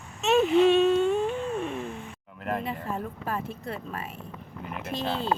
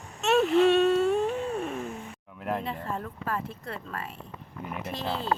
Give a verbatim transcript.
ไม่ได้นี่นะคะลูกปลาที่เกิดใหม่ที่